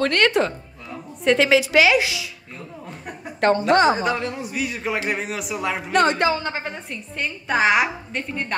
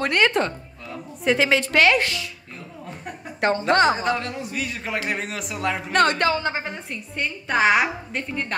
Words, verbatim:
Bonito? Vamos. Você tem medo de peixe? Eu não. Então vamos. Eu tava vendo uns vídeos que ela gravei no meu celular no primeiro. Não, então nós vai fazer assim, sentar, definidade.